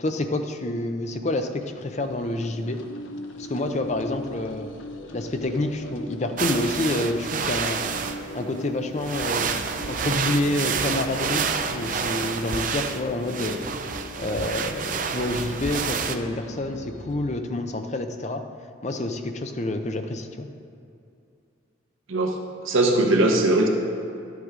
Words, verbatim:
Toi, c'est quoi que tu, c'est quoi l'aspect que tu préfères dans le J J B? Parce que moi, tu vois, par exemple, euh, l'aspect technique, je trouve hyper cool, mais aussi, euh, je trouve qu'il y a un, un côté vachement, euh, entre guillemets, camaraderie. J'ai envie de dire, tu vois, en mode, euh, dans le J J B, quand tu vois une personne, c'est cool, tout le monde s'entraide, et cetera. Moi, c'est aussi quelque chose que je- que j'apprécie, tu vois. Alors, ça, ce côté-là, c'est vrai.